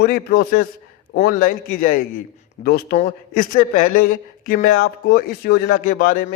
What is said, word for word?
पूरी process online की जाएगी। दोस्तों, इससे पहले कि मैं आपको इस योजना के बारे में